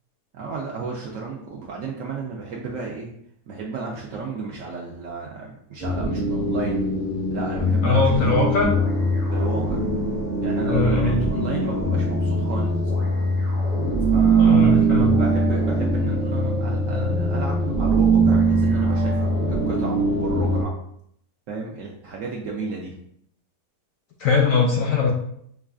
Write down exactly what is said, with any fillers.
اه لا، هو الشطرنج، وبعدين كمان انا بحب بقى ايه، بحب العب شطرنج مش على ال مش على مش اونلاين. لا انا بحب العب اه، في شطرنج الواقع. في الواقع. يعني انا لو لعبت اه. اونلاين ما ببقاش مبسوط خالص. اه فانما فاهم. بحب بحب ان انا أل- أل- العب على الواقع، بحيث ان انا ابقى شايف القطع والرقعة، فاهم الحاجات الجميلة دي. فاهم. انا بصراحة انا